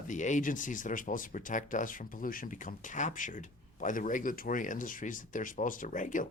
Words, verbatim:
the agencies that are supposed to protect us from pollution become captured by the regulatory industries that they're supposed to regulate.